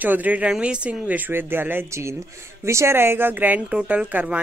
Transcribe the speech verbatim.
चौधरी रणवीर सिंह विश्वविद्यालय जींद। विषय रहेगा ग्रैंड टोटल करवाने